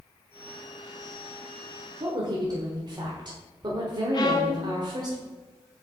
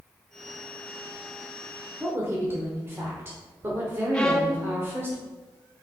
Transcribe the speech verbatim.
What will he be doing, in fact? But what variant of our first